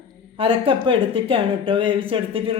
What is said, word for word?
അരക്കപ്പ് എടുത്തിട്ടാണ് കേട്ടോ വേവിച്ചെടുത്തിട്ട്